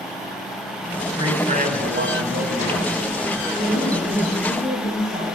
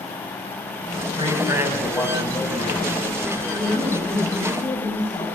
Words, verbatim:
Great friend.